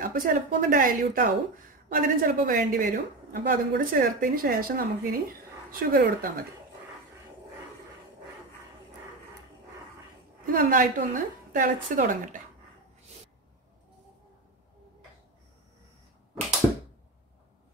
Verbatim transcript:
അപ്പോൾ ചിലപ്പോൾ ഒന്ന് ഡയല്യൂട്ട് ആവും, മധുരം ചിലപ്പോൾ വേണ്ടി വരും. അപ്പോൾ അതും കൂടെ ചേർത്തതിന് ശേഷം നമുക്കിനി ഷുഗർ കൊടുത്താൽ മതി. നന്നായിട്ടൊന്ന് തിളച്ച് തുടങ്ങട്ടെ.